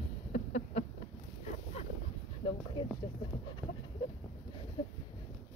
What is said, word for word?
너무 크게 드셨어.